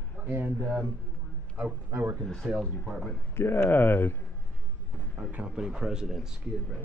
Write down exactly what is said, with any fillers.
and um, I, I work in the sales department. Good. Our company president, Skid, right?